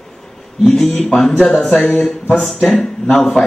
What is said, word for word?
Iti panchadasa, first ten, now five.